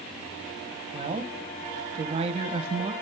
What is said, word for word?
Well, the writer of more